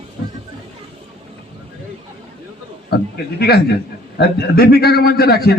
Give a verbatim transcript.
দীপিকা দীপিকাকে মঞ্চে রাখছি।